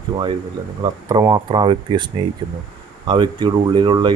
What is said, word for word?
സാധിക്കുമായിരുന്നില്ല. നിങ്ങൾ അത്രമാത്രം ആ വ്യക്തിയെ സ്നേഹിക്കുന്നു. ആ വ്യക്തിയുടെ ഉള്ളിലുള്ള